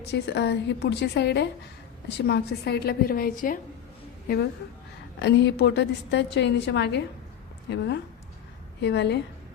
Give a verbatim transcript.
ही पुढची साईड आहे, अशी मागच्या साईडला फिरवायची आहे, हे बघा. आणि ही पोटं दिसतात चैनीच्या मागे, हे बघा हे वाले.